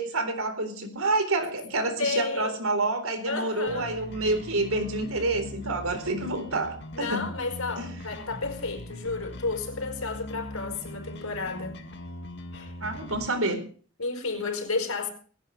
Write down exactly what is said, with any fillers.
sabe aquela coisa tipo, ai, quero, quero assistir Sim. a próxima logo, aí demorou, uhum. aí eu meio que perdi o interesse, então agora eu tenho que voltar. Não, mas ó, tá perfeito, juro, tô super ansiosa pra próxima temporada. Ah, bom saber. Enfim, vou te deixar